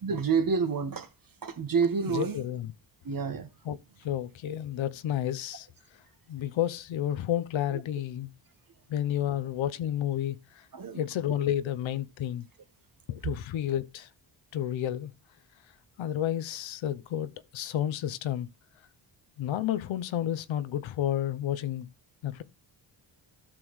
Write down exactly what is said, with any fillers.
The J B L one. J B L one. J B L. Yeah, yeah. Okay, okay, that's nice. Because your phone clarity when you are watching a movie, it's only the main thing to feel it to real. Otherwise, a good sound system. Normal phone sound is not good for watching Netflix.